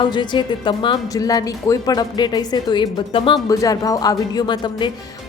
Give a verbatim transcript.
ભાવ જે છે તે તમામ જિલ્લાની કોઈ પણ અપડેટ હશે તો એ તમામ બજાર ભાવ આ વિડીયોમાં તમને